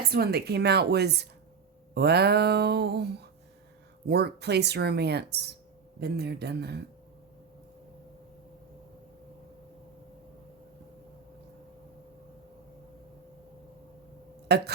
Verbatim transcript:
next one that came out was, well, workplace romance. Been there, done that. A